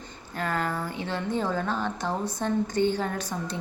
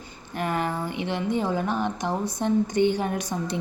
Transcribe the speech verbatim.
இது வந்து எவ்வளோனா தௌசண்ட் த்ரீ ஹண்ட்ரட் சம்திங்